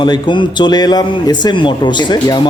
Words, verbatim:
আসসালামু আলাইকুম, চলে এলাম এস এম মোটরসে।